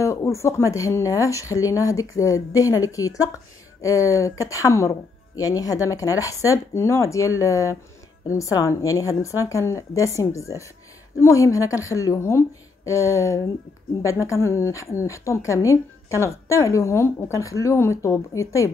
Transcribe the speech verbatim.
والفوق ما دهناهش، خلينا هذيك الدهنه اللي كيطلق آه كتحمروا. يعني هذا ما كان على حساب النوع ديال المصران، يعني هذا المصران كان دسم بزاف. المهم هنا كنخليوهم آه بعد ما كنحطوهم كاملين كنغطيو عليهم وكنخليوهم يطوب يطيب